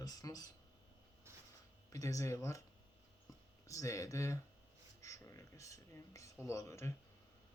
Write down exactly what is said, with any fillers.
Biliyorsunuz. Bir de Z var. Z'de şöyle göstereyim. Sola göre